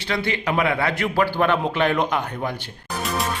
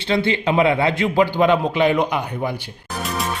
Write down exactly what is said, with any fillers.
થી અમારા રાજીવ ભટ્ટ દ્વારા મોકલાયેલો આ અહેવાલ છે।